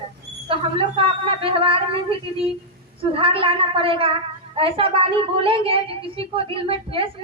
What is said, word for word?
तो हम लोग को अपना व्यवहार में भी दीदी सुधार लाना पड़ेगा। ऐसा वाणी बोलेंगे जो किसी को दिल में ठेस